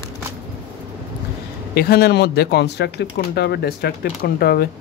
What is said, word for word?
এখানের মধ্যে কনস্ট্রাকটিভ কোনটা হবে, ডিস্ট্রাকটিভ কোনটা হবে?